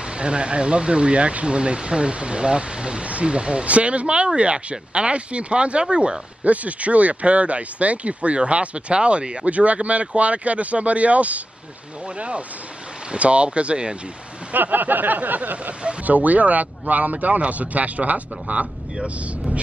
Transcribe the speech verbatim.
And I, I love their reaction when they turn to the left and see the whole. Same as my reaction. And I've seen ponds everywhere. This is truly a paradise. Thank you for your hospitality. Would you recommend Aquatica to somebody else? There's no one else. It's all because of Angie. So we are at Ronald McDonald House at Castro Hospital, huh? Yes.